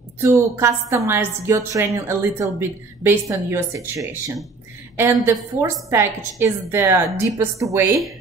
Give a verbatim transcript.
to customize your training a little bit based on your situation. And the fourth package is the deepest way